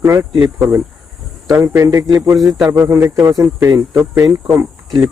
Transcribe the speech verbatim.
আপনারা ক্লিপ করবেন। তো আমি পেন্টে ক্লিপ করেছি, তারপর এখন দেখতে পাচ্ছেন পেইন্ট, তো পেইন্ট কম ক্লিপ